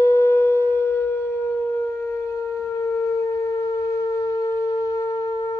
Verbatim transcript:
(no speech)